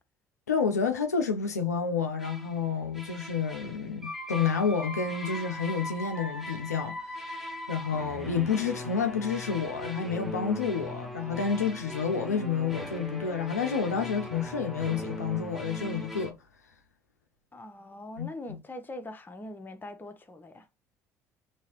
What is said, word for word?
对，我觉得他就是不喜欢我，然后就是总拿我跟就是很有经验的人比较，然后也不支，从来不支持我，然后也没有帮助我，然后但是就指责我为什么我做的不对，然后但是我当时的同事也没有几个帮助我的，只有一个。哦，那你在这个行业里面待多久了呀？